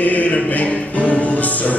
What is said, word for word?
me, who